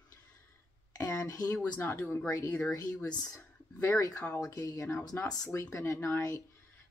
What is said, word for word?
And he was not doing great either. He was very colicky, and I was not sleeping at night.